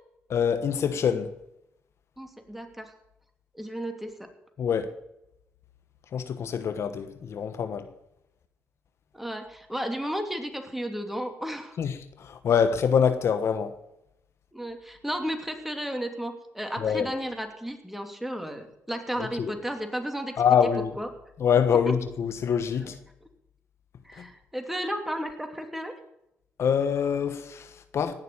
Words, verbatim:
Euh, Inception. Ince- D'accord. Je vais noter ça. Ouais. Franchement, je te conseille de le regarder. Il est vraiment pas mal. Ouais. Ouais, du moment qu'il y a DiCaprio dedans. Ouais, très bon acteur, vraiment. Ouais. L'un de mes préférés, honnêtement. Euh, après Ouais. Daniel Radcliffe, bien sûr, euh, l'acteur d'Harry Ok. Potter, j'ai pas besoin Ah d'expliquer oui. pourquoi. Ouais, bah oui, du coup, c'est logique. Et toi, alors, t'as un acteur préféré? Euh, pff, pas